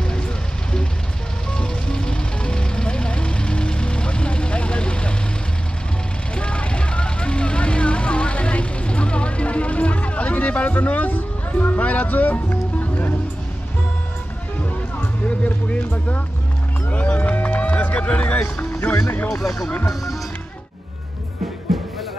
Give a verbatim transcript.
अलिकति बाटो गर्नुहोस् माइला छु यो बेर पुगिन सक्छ let's get ready guys yo Hahn yo block Hahn